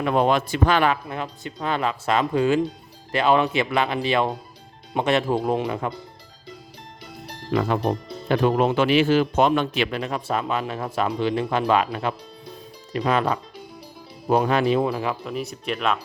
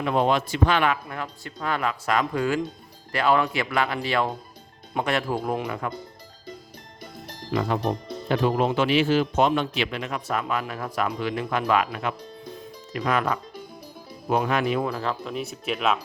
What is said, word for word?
เราบอกว่าสิบห้าหลักนะครับสิบห้าหลักสามผืนแต่เอารังเก็บรังอันเดียวมันก็จะถูกลงนะครับนะครับผมจะถูกลงตัวนี้คือพร้อมรังเก็บเลยนะครับสามอันนะครับสามผืน หนึ่งพัน บาทนะครับสิบห้าหลักวงห้านิ้วนะครับตัวนี้สิบเจ็ดหลัก